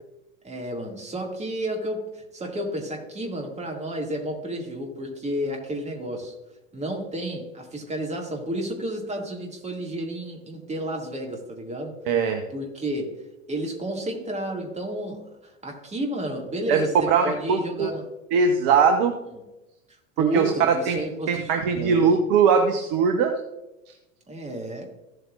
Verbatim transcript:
É, mano, só que é o que eu, só que eu penso aqui, mano, pra nós é mó preju, porque é aquele negócio, não tem a fiscalização. Por isso que os Estados Unidos foi ligeiro em, em ter Las Vegas, tá ligado? É, Porque eles concentraram. Então, aqui, mano, beleza, deve você cobrar um pode ir jogar. imposto pesado, porque os Puta, caras isso é têm têm imposto de. margem de lucro absurda. É.